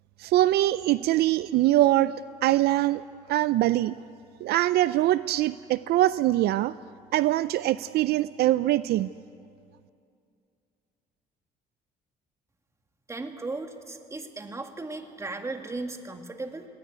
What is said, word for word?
For me, Italy, New York, Ireland, and Bali, and a road trip across India. I want to experience everything. ten crores is enough to make travel dreams comfortable?